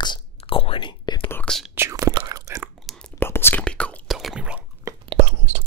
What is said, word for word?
looks corny. It looks juvenile, and bubbles can be cool. Don't get me wrong. Bubbles.